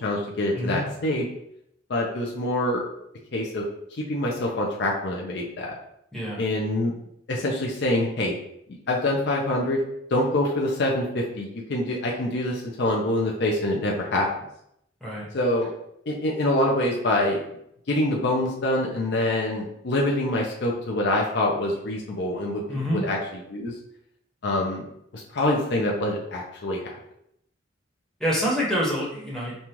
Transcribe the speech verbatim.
challenge to get into that Mhm. state, but it was more a case of keeping myself on track when I made that, Yeah. and essentially saying, "Hey, y I've done five hundred, don't go for the seven fifty, you can do I can do this until I'm blue in the face and it never happens." Right. So, in in in a lot of ways, by getting the bones done and then limiting my scope to what I thought was reasonable and what people Mhm. would actually use, um, was probably the thing that let it actually happen. Yeah, it sounds like there was a l you know